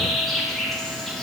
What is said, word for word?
(no speech)